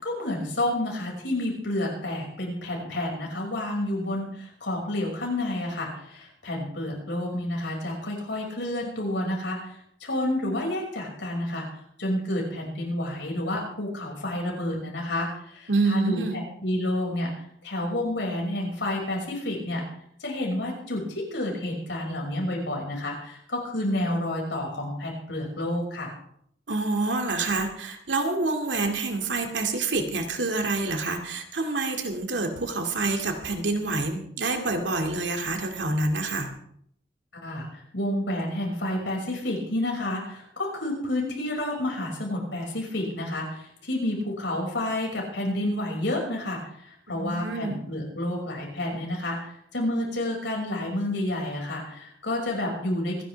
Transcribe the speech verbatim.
ก็เหมือนส้มนะคะที่มีเปลือกแตกเป็นแผ่นๆนะคะวางอยู่บนของเหลวข้างในอะค่ะแผ่นเปลือกโลกนี้นะคะจะค่อยๆเคลื่อนตัวนะคะชนหรือว่าแยกจากกันนะคะจนเกิดแผ่นดินไหวหรือว่าภูเขาไฟระเบิดน่ะนะคะอืถ้าดูแผนมที่โลกเนี่ยแถววงแหวนแห่งไฟแปซิฟิกเนี่ยจะเห็นว่าจุดที่เกิดเหตุการณ์เหล่านี้บ่อยๆนะคะก็คือแนวรอยต่อของแผ่นเปลือกโลกค่ะ อ๋อเหรอคะแล้ววงแหวนแห่งไฟแปซิฟิกเนี่ยคืออะไรเหรอคะทำไมถึงเกิดภูเขาไฟกับแผ่นดินไหวได้บ่อยๆเลยอะคะแถวๆนั้นน่ะค่ะค่ะวงแหวนแห่งไฟแปซิฟิกนี่นะคะก็คือพื้นที่รอบมหาสมุทรแปซิฟิกนะคะที่มีภูเขาไฟกับแผ่นดินไหวเยอะนะคะเพราะว่าอืแผ่นเปมลือกโลกหลายแผ่นเนี่ยนะคะจะมาเจอกันหลายเมืองใหญ่ๆอะค่ะก็จะแบบอยู่ใน